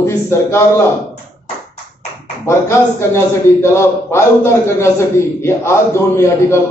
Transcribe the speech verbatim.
मोदी सरकारला बरखास्त करण्यासाठी, त्याला पायउतार करण्यासाठी हे आज घेऊन मी या ठिकाणी